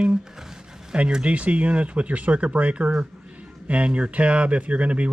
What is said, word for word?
and your D C units with your circuit breaker and your tab if you're going to be